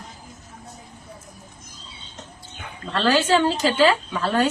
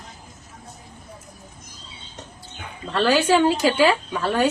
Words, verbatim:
ভালো হয়েছে এমনি খেতে, ভালো হয়েছে।